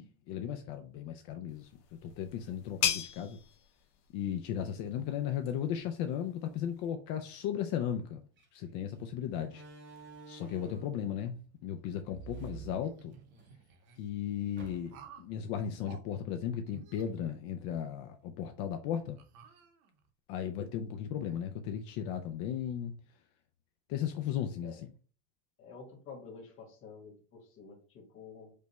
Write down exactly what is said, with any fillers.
Ele é bem mais caro, bem mais caro mesmo. Eu tô até pensando em trocar aqui de casa e tirar essa cerâmica, né? Na realidade eu vou deixar a cerâmica, eu tava pensando em colocar sobre a cerâmica. Você tem essa possibilidade. Só que eu vou ter um problema, né? Meu piso vai ficar um pouco mais alto e minhas guarnições de porta, por exemplo, que tem pedra entre a, o portal da porta, aí vai ter um pouquinho de problema, né? Que eu teria que tirar também. Tem essas confusãozinhas assim. É outro problema de fazer por cima, tipo,